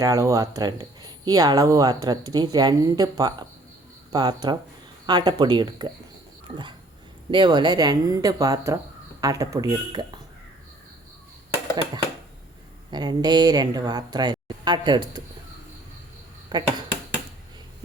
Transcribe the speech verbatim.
ഒരളവ് പാത്രമുണ്ട്. ഈ അളവ് പാത്രത്തിന് രണ്ട് പാത്രം ആട്ടപ്പൊടി എടുക്കുക. ഇതേപോലെ രണ്ട് പാത്രം ആട്ടപ്പൊടി എടുക്കുക കേട്ടോ. രണ്ടേ രണ്ട് പാത്രം ആട്ട എടുത്തു കേട്ടോ.